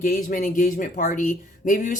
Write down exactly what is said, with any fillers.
engagement, engagement party. Maybe you're